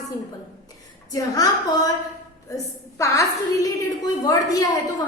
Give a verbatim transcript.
Simple. जहां पर past related कोई वर्ड दिया है तो